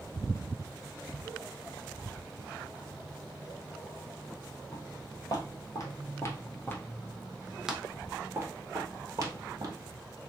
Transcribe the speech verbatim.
(no speech)